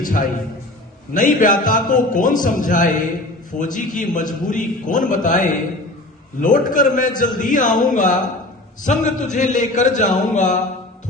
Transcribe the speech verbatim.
नई व्याता को कौन समझाए, फौजी की मजबूरी कौन बताए। लौटकर मैं जल्दी आऊंगा, संग तुझे लेकर जाऊंगा।